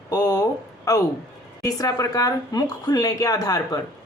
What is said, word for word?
ओ, औ। तीसरा प्रकार मुख खुलने के आधार पर,